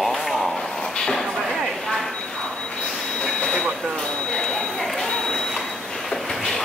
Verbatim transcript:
Oh. They got the